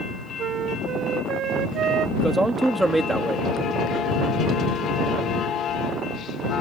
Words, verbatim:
Because all tubes are made that way.